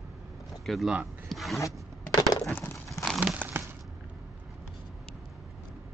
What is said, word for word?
Good luck.